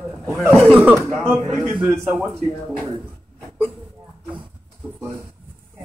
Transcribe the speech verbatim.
I'm thinking this. I watch you for it.